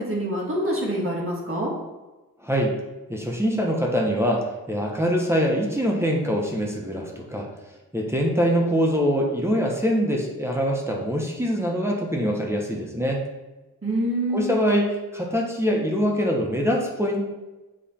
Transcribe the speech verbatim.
ズにはどんな種類がありますか？はい。え初心者の方には、え明るさや位置の変化を示すグラフとか、え天体の構造を色や線でし表した模式図などが特にわかりやすいですね。うーん。こうした場合、形や色分けなど目立つポイント